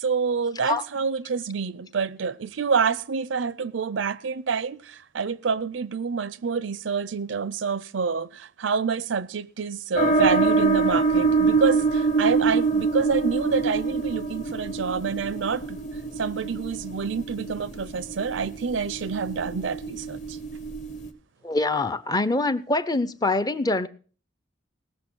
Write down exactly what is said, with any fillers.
So that's how it has been. But uh, if you ask me if I have to go back in time, I would probably do much more research in terms of uh, how my subject is uh, valued in the market, because I, I because I knew that I will be looking for a job and I'm not somebody who is willing to become a professor. I think I should have done that research. Yeah, I know, and quite inspiring journey